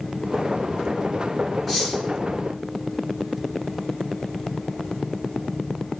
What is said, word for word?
(no speech)